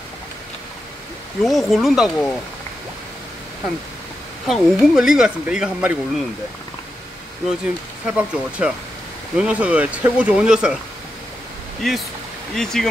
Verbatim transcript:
요거 고른다고 한, 한 오 분 걸린 것 같습니다. 이거 한 마리 고르는데. 요 지금 살밥 좋죠. 요 녀석을 최고 좋은 녀석. 이, 이 지금